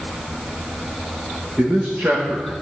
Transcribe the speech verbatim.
In this chapter,